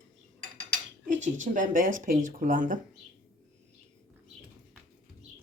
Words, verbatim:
İçi için ben beyaz peynir kullandım.